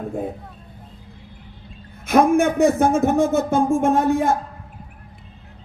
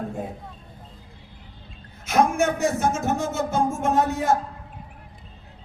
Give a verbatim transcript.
गए। हमने अपने संगठनों को तंबू बना लिया,